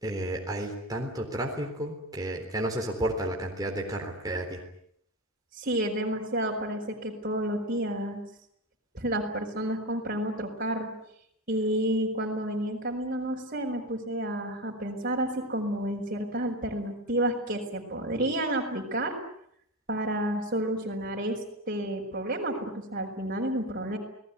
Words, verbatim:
Eh, hay tanto tráfico que, que no se soporta la cantidad de carros que hay aquí. Sí, es demasiado, parece que todos los días las personas compran otro carro. Y cuando venía en camino, no sé, me puse a, a pensar así como en ciertas alternativas que se podrían aplicar para solucionar este problema, porque o sea, al final es un problema.